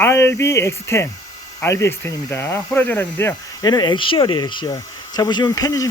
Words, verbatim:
알비엑스 텐 알비엑스 텐입니다. 호라이즌 램인데요. 얘는 엑시얼이에요. 엑시얼. 자, 보시면 편의점